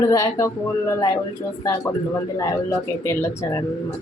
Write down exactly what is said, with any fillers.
ఇప్పుడు దాకా ఫోన్లో లైవ్లు చూస్తా కొంతమంది లైవ్లోకి అయితే వెళ్ళొచ్చారనమాట.